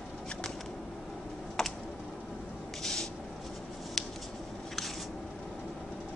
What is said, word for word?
(no speech)